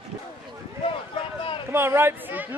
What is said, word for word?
Come on, Ripes.